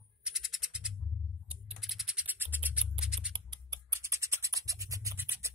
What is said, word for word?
(no speech)